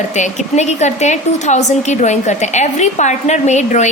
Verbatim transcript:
करते हैं, कितने की करते हैं, टू थाउजेंड की ड्राइंग करते हैं। Every partner made drawing